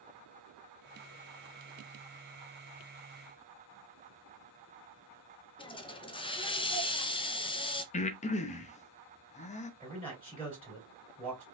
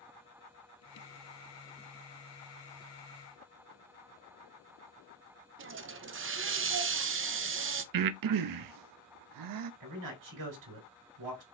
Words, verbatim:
Every night she goes to it, walks